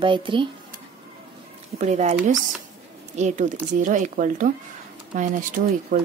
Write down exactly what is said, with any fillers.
by three. ఇప్పుడు ఈ values a to zero equal to minus two equal